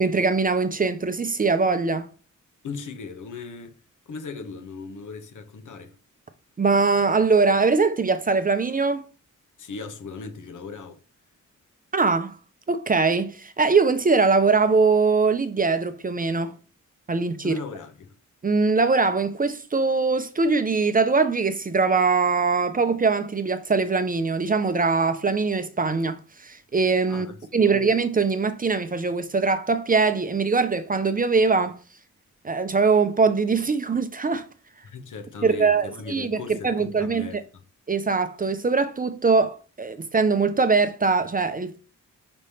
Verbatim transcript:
Mentre camminavo in centro, sì, sì, ha voglia. Non ci credo, come, come sei caduta? Non me lo vorresti raccontare? Ma allora, hai presente Piazzale Flaminio? Sì, assolutamente, ci lavoravo. Ah, ok. Eh, io considero lavoravo lì dietro più o meno, E come all'incirca. lavoravi? Mm, lavoravo in questo studio di tatuaggi che si trova poco più avanti di Piazzale Flaminio, diciamo tra Flaminio e Spagna. E, mm, Ah, quindi penso... praticamente ogni mattina mi facevo questo tratto a piedi e mi ricordo che quando pioveva eh, avevo un po' di difficoltà. Certamente, Per- poi mi sì, perché percorso è poi tutta puntualmente, aperta. esatto, e soprattutto, eh, essendo molto aperta, cioè il-